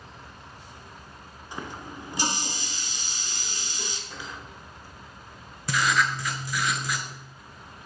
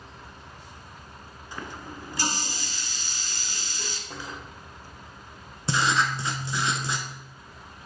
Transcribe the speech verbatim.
(no speech)